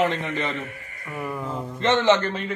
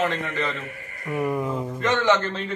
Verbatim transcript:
ਆਉਣੇ ਨੰਡਿਆ ਜੋ ਯਾਰ ਲਾਗੇ ਮੈਂ